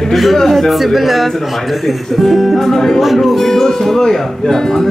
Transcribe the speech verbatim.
It's similar. It's a minor thing. No, no, we won't do. We do solo, yeah. Yeah.